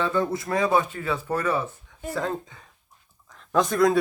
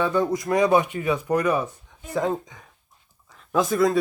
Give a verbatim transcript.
Beraber uçmaya başlayacağız Poyraz. Evet. Sen nasıl gönder